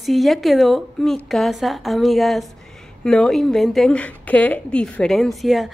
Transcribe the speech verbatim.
Sí, ya quedó mi casa, amigas. No inventen qué diferencia.